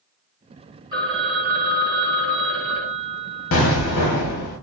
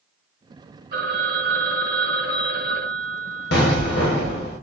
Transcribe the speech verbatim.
(no speech)